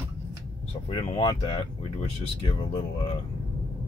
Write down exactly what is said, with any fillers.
So if we didn't want that, we'd just give a little uh,